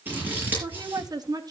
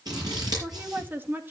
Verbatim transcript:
So he was as much